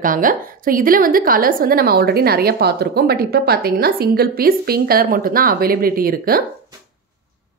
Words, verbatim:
So இதில் வந்து colours வந்து நம்ம ஆல்ரெடி நிறைய பார்த்துருக்கோம். பட் இப்போ பார்த்தீங்கன்னா சிங்கிள் பீஸ் பிங்க் கலர் மட்டும்தான் அவைலபிலிட்டி இருக்குது.